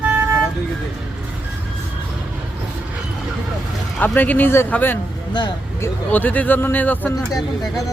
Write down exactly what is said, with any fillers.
আপনি কি নিজে খাবেন? না, অতিথির জন্য নিয়ে যাচ্ছেন না?